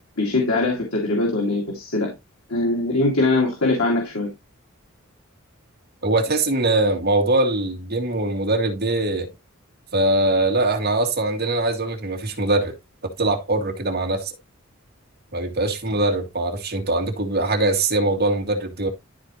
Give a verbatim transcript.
بيشد عليها في التدريبات ولا ايه؟ بس لا، آه، يمكن انا مختلف عنك شويه. هو تحس ان موضوع الجيم والمدرب ده، فلا احنا اصلا عندنا، انا عايز اقول لك ان مفيش مدرب، انت بتلعب حر كده مع نفسك، ما بيبقاش في مدرب. ما اعرفش انتوا عندكم بيبقى حاجه اساسيه موضوع المدرب ده.